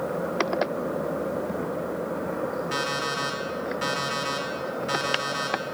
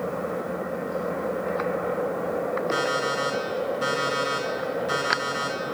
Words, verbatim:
(no speech)